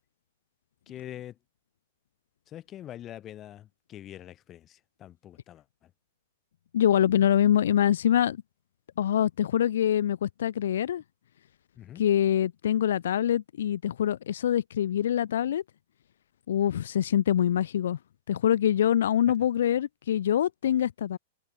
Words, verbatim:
Que, ¿sabes qué? Vale la pena que viera la experiencia. Tampoco está mal. Yo igual opino lo mismo y más encima, oh, te juro que me cuesta creer Ujú. que tengo la tablet y te juro, eso de escribir en la tablet, uff, se siente muy mágico. Te juro que yo no- aún no puedo creer que yo tenga esta tablet.